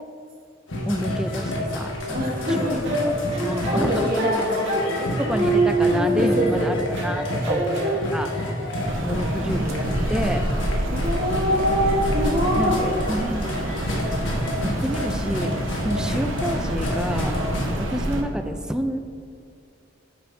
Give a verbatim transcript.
温度計出してさ、どこに入れたかな、電池まだあるかなとか思いながらろくじゅうにやって、やってみるし、この塩麹が私の中でそん